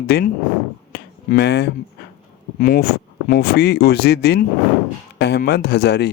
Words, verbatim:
दिन महमूफ मुफी उज़्ज़ुद्दीन अहमद हज़ारी।